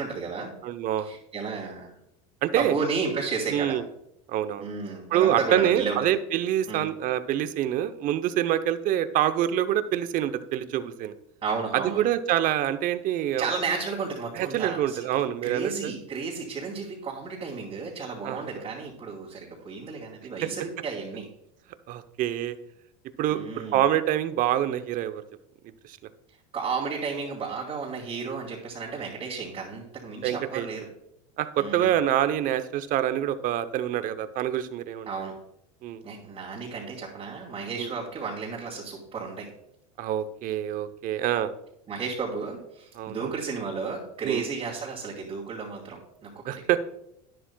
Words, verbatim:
ఉంటది గదా! అమ్మో! ఎలా అంటే డబ్బుని ఇంప్రెస్ చేసేయి కాడ. హ్మ్. అవునవును. హ్మ్. ఇప్పుడు అదంతా గూడా అట్లనే భలే అదే ఉంటది. పెళ్లి హ్మ్. సాన్ ఆహ్, పెళ్లి సీను ముందు సినిమాకెళ్తే 'ఠాగూర్‌లో' గూడా పెళ్లి సీన్ ఉంటది. పెళ్లి చూపుల సీన్. అవును. అది గూడా అవును. చాలా అంటే ఏంటి చాలా నేచురల్‌గా ఉంటది మొత్తం అంతా. నేచురల్‌గా ఉంటది. అవును. మీరన్నట్టు. Crazy, crazy 'Chiranjeevi' comedy timing చాలా ఆ! బావుండేది. కానీ ఇప్పుడు సరిగ్గా పోయిందిలే గాని అది వయసెత్తే అయన్నీ. ఓకే. ఇప్పుడు, ఇప్పుడు హ్మ్. కామెడీ టైమింగ్ బాగున్న హీరో ఎవరు చెప్పు నీ దృష్టిలో? కామెడీ టైమింగ్ బాగా ఉన్న హీరో అని చెప్పేసనంటే 'వెంకటేషే' ఇంక అంతకు మించి ఎవ్వరు 'వెంకటేష్.' లేరు. ఆ! కొత్తగా హ్మ్. 'నాని నేచురల్ స్టార్' అని గూడా ఒక అతను ఉన్నాడు గదా! తన గురించి మీరేమంటారు? అవును. హ్మ్. నే 'నాని' కంటే చెప్పనా 'మహేష్ హ్మ్. బాబుకి' వన్ లైనర్‌లు అసలు సూపరుంటాయి. ఆ! ఓకే. ఓకే. ఆ! 'మహేష్ బాబు' అవును. 'దూకుడు' సినిమాలో హ్మ్. క్రేజీ చేస్తాడసలకి 'దూకుడులో' మాత్రం ఒక్కొక్కటి.